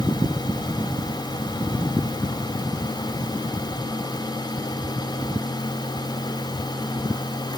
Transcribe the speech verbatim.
(no speech)